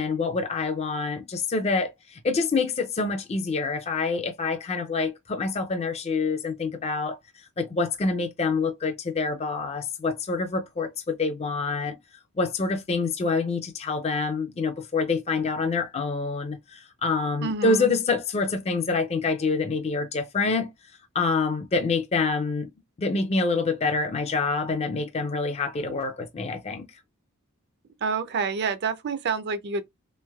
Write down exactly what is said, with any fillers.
and what would I want, just so that it just makes it so much easier if I if I kind of like put myself in their shoes and think about like what's going to make them look good to their boss, what sort of reports would they want, what sort of things do I need to tell them, you know, before they find out on their own. Um, those are Mhm. the so- sorts of things that I think I do that maybe are different, um, that make them that make me a little bit better at my job and that make them really happy to work with me, I think. Okay, yeah, it definitely sounds like you